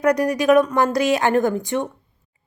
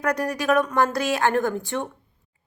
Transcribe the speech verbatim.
പ്രതിനിധികളും മന്ത്രിയെ അനുഗമിച്ചു.